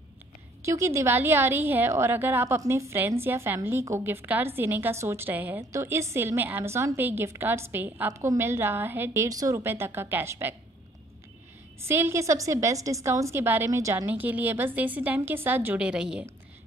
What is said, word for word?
क्योंकि दिवाली आ रही है और अगर आप अपने फ्रेंड्स या फैमिली को गिफ्ट कार्ड्स देने का सोच रहे हैं तो इस सेल में अमेज़ॉन पे गिफ्ट कार्ड्स पे आपको मिल रहा है डेढ़ सौ रुपये तक का कैशबैक। सेल के सबसे बेस्ट डिस्काउंट्स के बारे में जानने के लिए बस देसी टाइम के साथ जुड़े रहिए।